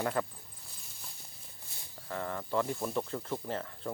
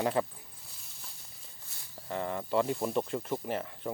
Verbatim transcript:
นะครับตอนที่ฝนตกชุกๆเนี่ยช่วง